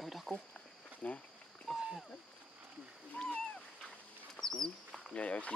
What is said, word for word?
Ôi đó cô. Nè. Ừ. Vậy ở